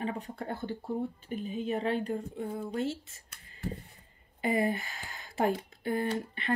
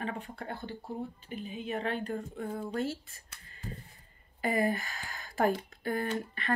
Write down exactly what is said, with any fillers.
انا بفكر اخد الكروت اللي هي رايدر ويت. آه طيب آه